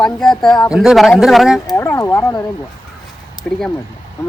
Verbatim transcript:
പഞ്ചായത്ത് എന്ത് പറഞ്ഞു എവിടെയാണോ വേറെ എവിടെയും പോവാം പിടിക്കാൻ പറ്റില്ല.